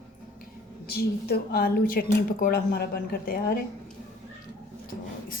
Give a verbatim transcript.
जी तो आलू चटनी पकौड़ा हमारा बनकर तैयार है। तो इस